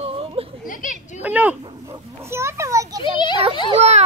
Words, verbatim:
Look at Julie. Oh, no. She wants to look at the